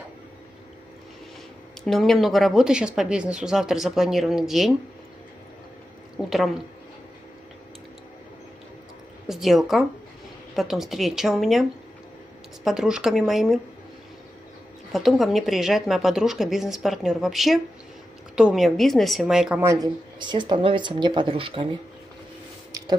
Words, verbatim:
Но у меня много работы сейчас по бизнесу. Завтра запланированный день. Утром сделка. Потом встреча у меня с подружками моими. Потом ко мне приезжает моя подружка, бизнес-партнер. Вообще, кто у меня в бизнесе, в моей команде, все становятся мне подружками. Так